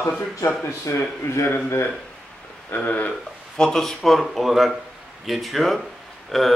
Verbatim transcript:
Atatürk Caddesi üzerinde e, fotospor olarak geçiyor. E,